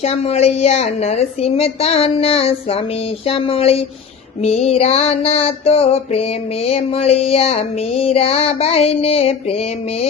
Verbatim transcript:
શામળિયા નરસિંહ મહેતાના સ્વામી શામળી મીરાના તો પ્રેમે મળ્યા મીરાબાઈને પ્રેમે